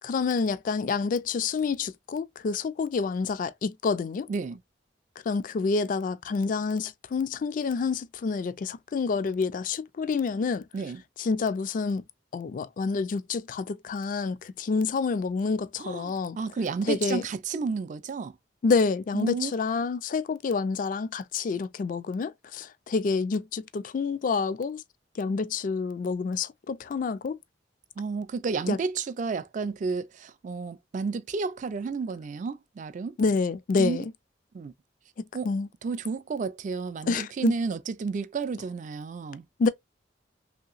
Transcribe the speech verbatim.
그러면 약간 양배추 숨이 죽고 그 소고기 완자가 있거든요. 네. 그럼 그 위에다가 간장 한 스푼, 참기름 한 스푼을 이렇게 섞은 거를 위에다 슉 뿌리면은 네. 진짜 무슨 어 와 완전 육즙 가득한 그 딤섬을 먹는 것처럼 아 그럼 양배추랑 되게 같이 먹는 거죠? 네. 어. 양배추랑 쇠고기 완자랑 같이 이렇게 먹으면 되게 육즙도 풍부하고 양배추 먹으면 속도 편하고 어 그러니까 약 양배추가 약간 그 어 만두피 역할을 하는 거네요, 나름. 네. 음. 네. 음. 어 약간 더 좋을 것 같아요. 만두피는 어쨌든 밀가루잖아요. 네.